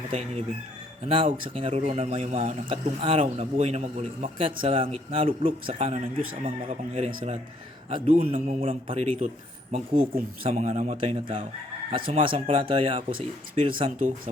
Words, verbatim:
matay ni Libing. Nanaog sa kinarurunan mayuma ng katlong araw na buhay na maguli, umakyat sa langit, naluklok sa kanan ng Diyos amang makapangyarihan sa lahat, at doon nang mumulang pariritot maghukom sa mga namatay na tao. At sumasampalataya ako sa Espiritu Santo, sa